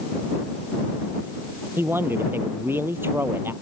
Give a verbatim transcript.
He wondered if they would really throw it at